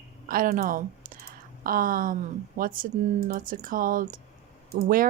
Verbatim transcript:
I don't know. Um, what's it? What's it called? Where